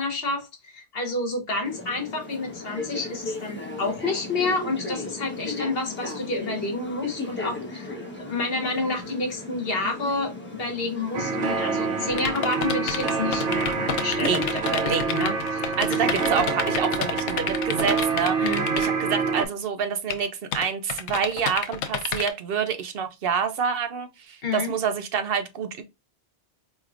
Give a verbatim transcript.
schafft. Also so ganz einfach wie mit zwanzig ist es dann auch nicht mehr und das ist halt echt dann was, was du dir überlegen musst und auch meiner Meinung nach die nächsten Jahre überlegen musst. Also zehn Jahre warten würde ich jetzt nicht schnell überlegen. Ne? Also da gibt es auch, habe ich auch für mich ein Limit gesetzt. Ne? Ich habe gesagt, also so, wenn das in den nächsten ein, zwei Jahren passiert, würde ich noch Ja sagen. Mhm. Das muss er sich dann halt gut